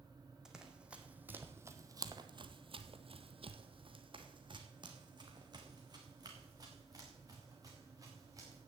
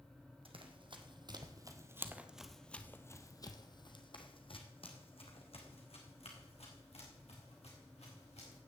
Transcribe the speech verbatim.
(no speech)